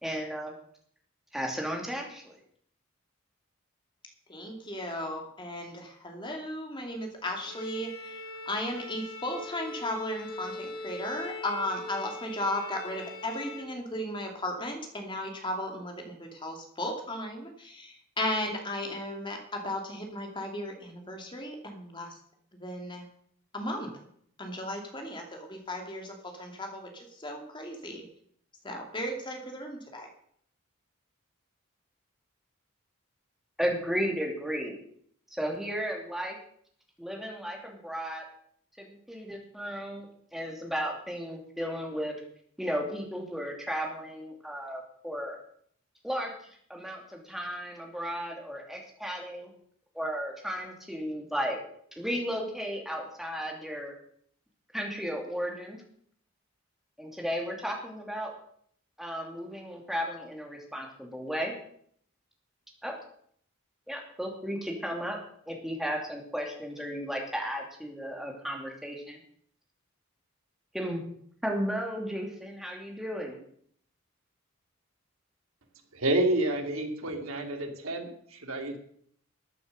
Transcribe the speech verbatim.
and um, pass it on to Ashley. Thank you. And hello, my name is Ashley. I am a full-time traveler and content creator. Um, I lost my job, got rid of everything, including my apartment, and now I travel and live in hotels full-time. And I am about to hit my five-year anniversary in less than a month. On July twentieth, it will be five years of full-time travel, which is so crazy. So, very excited for the room today. Agreed, agreed. So here, life, living life abroad. Typically, this room is about things dealing with, you know, people who are traveling uh, for large amounts of time abroad, or expatting, or trying to like relocate outside your country of origin. And today we're talking about um, moving and traveling in a responsible way. Oh, yeah, feel free to come up if you have some questions or you'd like to add to the uh, conversation. Hello, Jason. How are you doing? Hey, I'm eight point nine out of ten. Should I